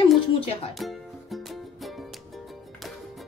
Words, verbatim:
মুচমুচে হয়।